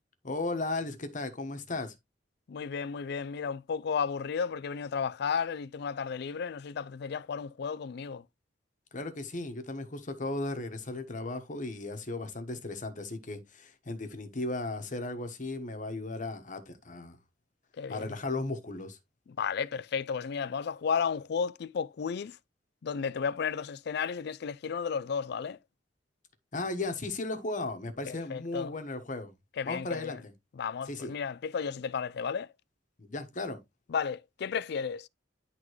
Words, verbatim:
Hola Alex, ¿qué tal? ¿Cómo estás? Muy bien, muy bien. Mira, un poco aburrido porque he venido a trabajar y tengo la tarde libre. No sé si te apetecería jugar un juego conmigo. Claro que sí, yo también justo acabo de regresar del trabajo y ha sido bastante estresante, así que en definitiva hacer algo así me va a ayudar a, a- a- Qué a bien. relajar los músculos. Vale, perfecto. Pues mira, vamos a jugar a un juego tipo quiz donde te voy a poner dos escenarios y tienes que elegir uno de los dos, ¿vale? Ah, ya, sí, sí lo he jugado, me parece muy Perfecto. bueno el juego. Qué Vamos bien, para qué bien. adelante. Vamos, Sí, pues sí, mira, empiezo yo si te parece, ¿vale? ya, claro. Vale, ¿qué prefieres?